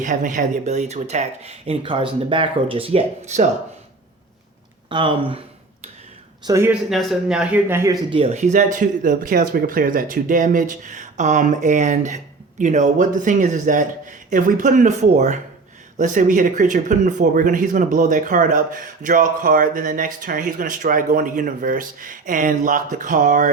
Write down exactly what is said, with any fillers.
haven't had the ability to attack any cards in the back row just yet. So, um, so here's now. So now here now here's the deal. He's at two. The Chaos Breaker player is at two damage, um, and you know what the thing is is that if we put him to four. Let's say we hit a creature, put him to four. We're gonna he's gonna blow that card up, draw a card. Then the next turn he's gonna strike, go into Universe, and lock the card.